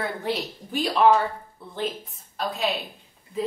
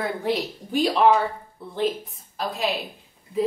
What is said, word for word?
We're late. We are late, okay?